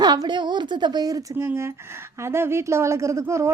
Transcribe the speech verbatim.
அப்படியே ஊர் சுத்த போயிருச்சுங்க. அதான் வீட்டில் வளர்க்குறதுக்கும் ரோட்